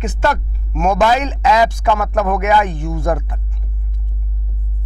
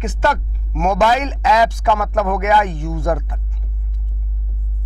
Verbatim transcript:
किस तक? Mobile apps का मतलब हो गया यूजर तक।